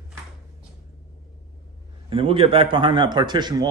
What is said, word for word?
And then we'll get back behind that partition wall